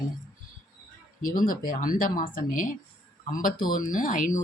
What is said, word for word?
இவங்க பேர் அந்த மாதமே ஐம்பத்தொன்று ஐநூறு